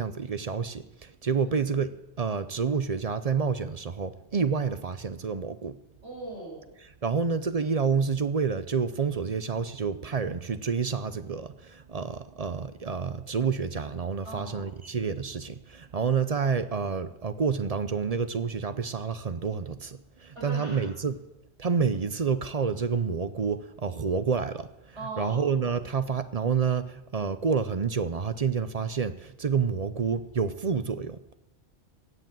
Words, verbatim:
这样子一个消息，结果被这个呃植物学家在冒险的时候意外的发现了这个蘑菇。哦。然后呢，这个医疗公司就为了就封锁这些消息，就派人去追杀这个呃呃呃植物学家，然后呢发生了一系列的事情。然后呢，在呃呃过程当中，那个植物学家被杀了很多很多次，但他每次他每一次都靠了这个蘑菇呃活过来了。然后呢，他发，然后呢，呃，过了很久，然后他渐渐的发现这个蘑菇有副作用，